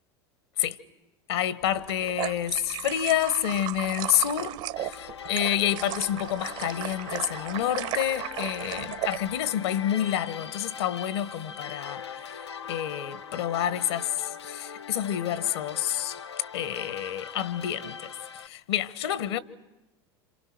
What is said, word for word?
Sí, hay partes frías en el sur eh, y hay partes un poco más calientes en el norte. Eh, Argentina es un país muy largo, entonces está bueno como para eh, probar esas, esos diversos eh, ambientes. Mira, yo lo primero